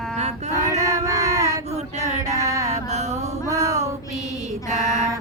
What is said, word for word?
કડવા ઘૂંટડા બહુ બહુ પીધા.